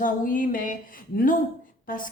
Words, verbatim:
disant oui, mais non, parce